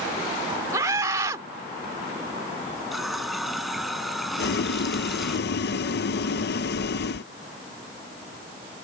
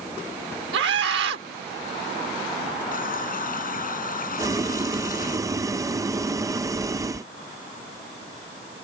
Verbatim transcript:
(no speech)